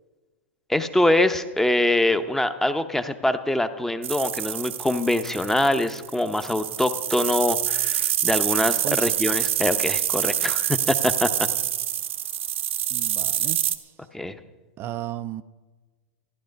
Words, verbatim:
Esto es eh, una, algo que hace parte del atuendo, aunque no es muy convencional, es como más autóctono de algunas regiones. Eh, ok, correcto. Vale. Ok. Um,